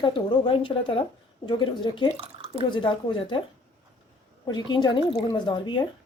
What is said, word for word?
का तोड़ होगा इंशाल्लाह ताला, जो कि रोज़े रखे रोज़ेदार को हो जाता है। और यकीन जाने बहुत मज़ेदार भी है।